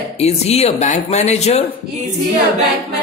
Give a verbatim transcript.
Is he a bank manager? Is he a bank manager?